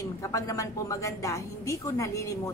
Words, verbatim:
Kapag naman po maganda, hindi ko nalilimot